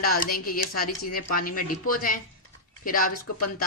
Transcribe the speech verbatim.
डाल दें कि ये सारी चीज़ें पानी में डिप हो जाएं। फिर आप इसको